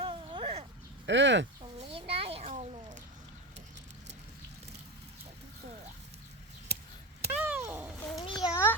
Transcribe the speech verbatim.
เออผมไม่ได้เอาเลยเยอะ